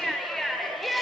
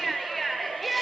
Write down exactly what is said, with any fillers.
(no speech)